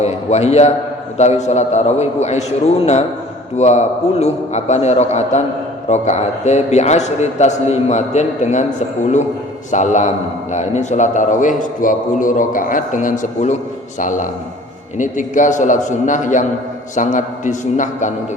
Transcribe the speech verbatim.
Wahia utawi salat tarawih iku isyruna dua puluh apane rakaatan rakaate bi asyri taslimatin dengan sepuluh salam. Nah ini salat tarawih dua puluh rakaat dengan sepuluh salam. Ini tiga salat sunnah yang sangat disunahkan untuk